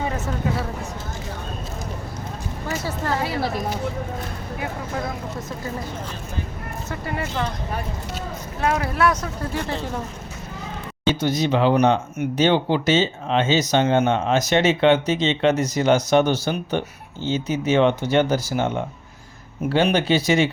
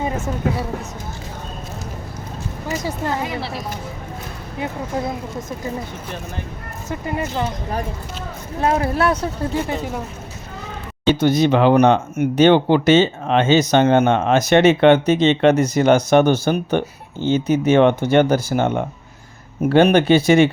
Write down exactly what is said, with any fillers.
रसोई केला राहते पैसेच नाही एक रुपये दोन रुपये सुट्टी नाही सुट्टी नाहीत बा लाव रे लाव सुट्टी देते तिला तुझी भावना देव कुठे आहे सांगाना आषाढी कार्तिक एकादशीला साधू संत येती देवा तुझ्या दर्शनाला गंध केशरी